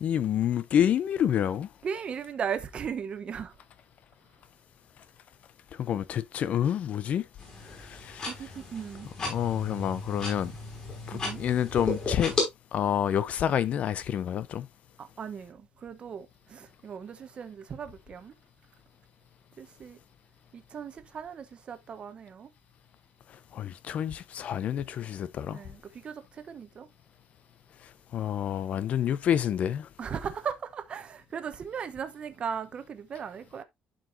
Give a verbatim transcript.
이 음, 게임 이름이라고? 게임 이름인데 아이스크림 이름이야. 잠깐만 대체 어? 뭐지? 어 잠깐만 그러면 얘는 좀 채... 어 역사가 있는 아이스크림인가요? 좀? 아 아니에요. 그래도 이거 언제 출시했는지 찾아볼게요. 출시 이천십사 년에 출시했다고 하네요. 아 이천십사 년에 출시됐더라? 네, 그 비교적 최근이죠. 어 완전 뉴페이스인데. 그래도 십 년이 지났으니까 그렇게 뉴페이스 아닐 거야.